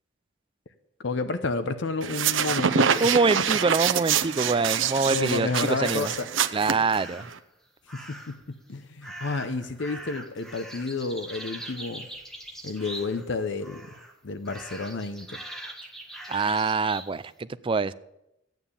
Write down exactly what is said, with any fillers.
Como que préstamelo, préstamelo un, un momento. Un momentico, nomás un momentico, weón. Vamos a ver que los chicos se animan. Claro. Ah, y si te viste el, el partido, el último, el de vuelta del, del Barcelona Inter. Ah, bueno, ¿qué te puedo decir?